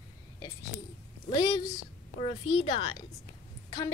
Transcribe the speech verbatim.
if he lives or if he dies.